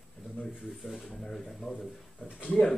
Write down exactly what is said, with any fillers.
I don't know if you refer to the American model, but clearly